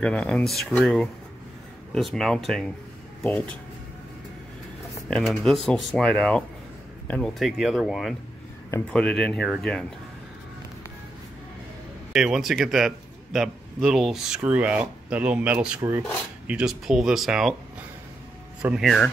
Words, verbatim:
I'm going to unscrew this mounting bolt, and then this will slide out, and we'll take the other one and put it in here again. Okay, once you get that that little screw out, that little metal screw, you just pull this out from here.